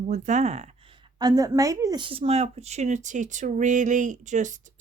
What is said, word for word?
were there. And that maybe this is my opportunity to really just